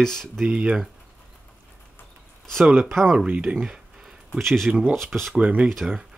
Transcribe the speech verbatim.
is the uh, solar power reading, which is in watts per square meter,